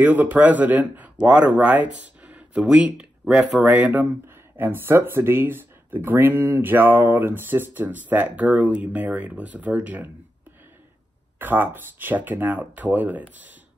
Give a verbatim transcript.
kill the president, water rights, the wheat referendum, and subsidies, the grim-jawed insistence that girl you married was a virgin, cops checking out toilets.